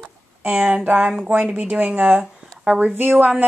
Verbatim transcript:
and I'm going to be doing a, a review on